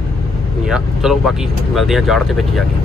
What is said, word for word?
या चलो बाकी मिलते हैं जाड़ के जा के।